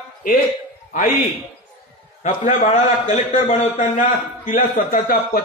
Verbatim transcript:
एक आई आपल्या बाळाला कलेक्टर बनवताना तिला स्वतःचा